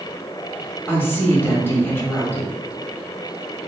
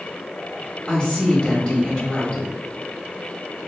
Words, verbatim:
"I see," Dandy interrupted.